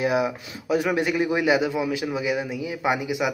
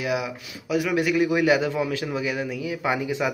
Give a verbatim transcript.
और इसमें बेसिकली कोई लेदर फॉर्मेशन वगैरह नहीं है, पानी के साथ